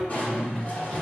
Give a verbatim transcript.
(no speech)